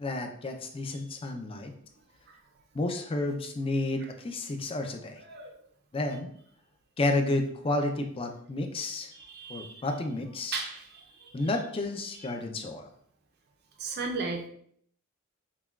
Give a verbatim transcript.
that gets decent sunlight, most herbs need at least six hours a day. Then, get a good quality plot mix or potting mix, not just garden soil. Sunlight